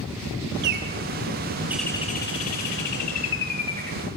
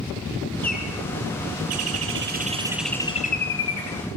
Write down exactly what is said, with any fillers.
(no speech)